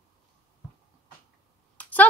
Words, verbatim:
So